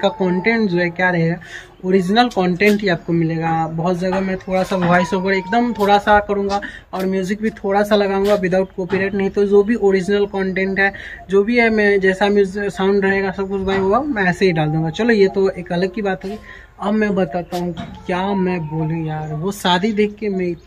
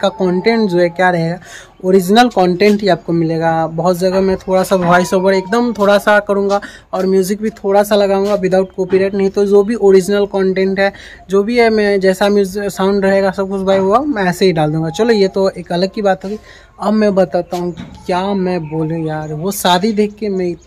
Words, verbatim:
का कंटेंट जो है क्या रहेगा, ओरिजिनल कंटेंट ही आपको मिलेगा। बहुत जगह मैं थोड़ा सा वॉइस ओवर एकदम थोड़ा सा करूँगा और म्यूज़िक भी थोड़ा सा लगाऊंगा विदाउट कॉपीराइट, नहीं तो जो भी ओरिजिनल कंटेंट है जो भी है मैं जैसा म्यूजिक साउंड रहेगा सब कुछ भाई हुआ मैं ऐसे ही डाल दूंगा। चलो ये तो एक अलग की बात होगी। अब मैं बताता हूँ क्या मैं बोलूँ यार, वो शादी देख के मैं